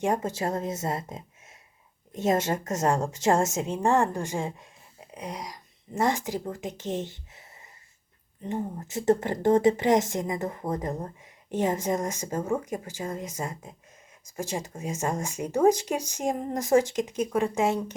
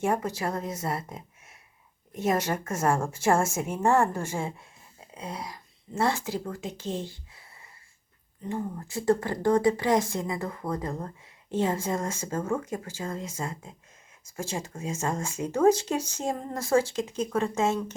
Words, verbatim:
я почала в'язати. Я вже казала, почалася війна, дуже е, настрій був такий, ну, чи до, до депресії не доходило. І я взяла себе в руки і почала в'язати. Спочатку в'язала слідочки всім, носочки такі коротенькі.